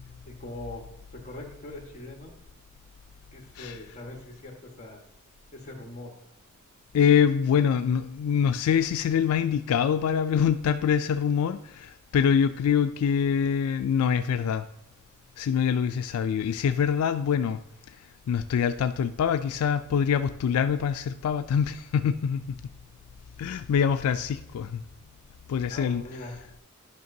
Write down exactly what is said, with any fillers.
Y como recordé que tú eres chileno, este, ¿sabes si es cierto esa, ese rumor? Eh, bueno, no, no sé si seré el más indicado para preguntar por ese rumor, pero yo creo que no es verdad. Si no, ya lo hubiese sabido. Y si es verdad, bueno, no estoy al tanto del Papa. Quizás podría postularme para ser Papa también. Me llamo Francisco. Podría ser Ah, el, mira.